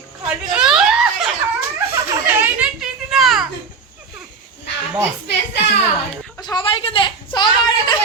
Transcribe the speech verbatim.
খালি এই নে টিটি না না স্পেশাল সবাইকে দে সবাইকে